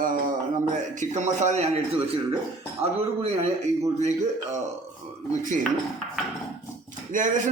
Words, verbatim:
നമ്മുടെ ചിക്കൻ മസാല ഞാൻ എടുത്ത് വെച്ചിട്ടുണ്ട്. അതോടുകൂടി ഞാൻ ഈ കൂട്ടിലേക്ക് മിക്സ് ചെയ്യുന്നു. ഇത് ഏകദേശം